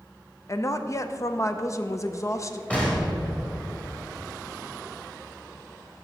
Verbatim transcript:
and not yet from my bosom was exhausted.